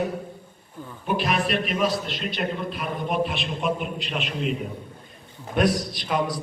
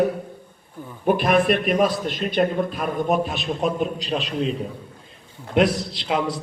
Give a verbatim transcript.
Bu konsert emasdi, shunchaki bir targ'ibot, tashviqot bir uchrashuv edi. Biz chiqamiz